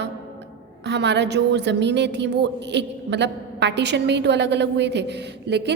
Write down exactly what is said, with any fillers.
हमारा जो ज़मीनें थी वो एक मतलब पार्टीशन में ही तो अलग अलग हुए थे, लेकिन